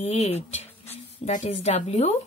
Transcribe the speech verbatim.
eight. That is W